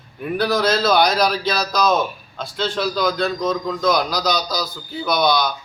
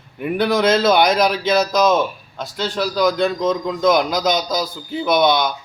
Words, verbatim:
నిండు నూరేళ్ళు ఆయురారోగ్యాలతో అష్టైశ్వర్యాలతో వద్దని కోరుకుంటూ అన్నదాత సుఖీభవ.